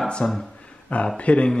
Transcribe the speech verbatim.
some uh, pitting